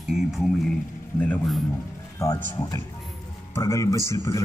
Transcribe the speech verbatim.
ഈ ഭൂമിയിൽ നിലകൊള്ളുന്നു താജ്മഹൽ. പ്രഗത്ഭ ശില്പികൾ